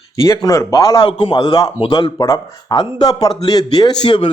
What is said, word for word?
இயக்குனர் பாலாவுக்கும் அதுதான் முதல் படம். அந்த படத்திலேயே தேசிய விருது